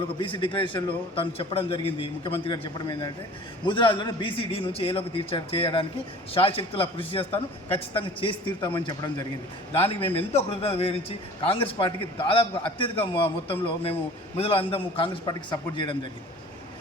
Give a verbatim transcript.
ఒక బీసీ డిక్లరేషన్లో తను చెప్పడం జరిగింది. ముఖ్యమంత్రి గారు చెప్పడం ఏంటంటే ముదిరాజులను బీసీడీ నుంచి ఏలోకి తీర్చ చేయడానికి శాయశక్తులా కృషి చేస్తాను, ఖచ్చితంగా చేసి తీరుతామని చెప్పడం జరిగింది. దానికి మేము ఎంతో కృతజ్ఞత వివరించి కాంగ్రెస్ పార్టీకి దాదాపు అత్యధిక మొత్తంలో మేము ముదిరాజులందరూ కాంగ్రెస్ పార్టీకి సపోర్ట్ చేయడం జరిగింది.